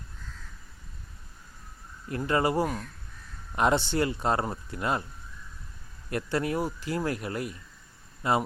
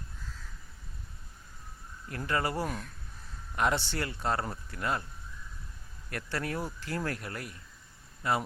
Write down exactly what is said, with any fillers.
இன்றளவும் அரசியல் காரணத்தினால் எத்தனையோ தீமைகளை நாம்